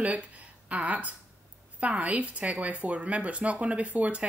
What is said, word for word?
look at five, take away four. Remember, it's not going to be four, take